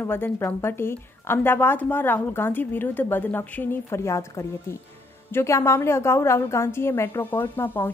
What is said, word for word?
વદન બ્રહ્મભટ્ટે અમદાવાદમાં રાહુલ ગાંધી વિરુદ્ધ બદનક્ષીની ફરિયાદ કરી હતી. જોકે આ મામલે અગાઉ રાહુલ ગાંધીએ મેટ્રો કોર્ટમાં પહોંચી